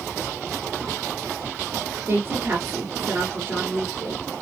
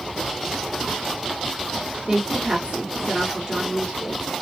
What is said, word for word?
Thank you, Pepsi, said Uncle John ruefully.